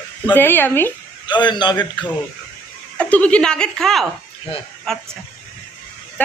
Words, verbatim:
দেই আমি নাগেট খাবো। তুমি কি নাগেট খাও? হ্যাঁ। আচ্ছা।